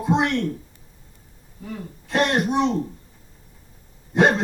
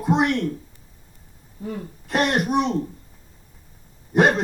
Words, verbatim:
Supreme. Mm. Cash rules. Every